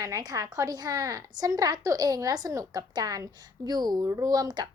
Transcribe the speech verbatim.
นะคะข้อที่ห้าฉันรักตัวเองและสนุกกับการอยู่ร่วมกับ